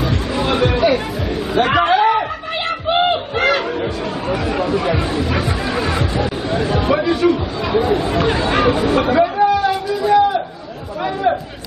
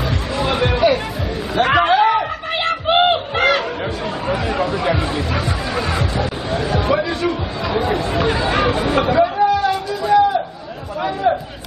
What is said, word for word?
Pas du tout.